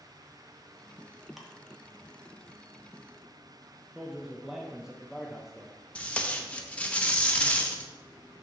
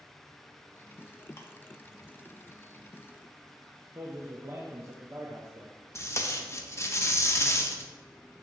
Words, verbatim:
Soldiers with lanterns at the guardhouse there.